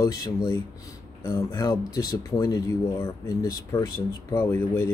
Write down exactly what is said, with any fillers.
emotionally, um, how disappointed you are in this person, probably the way they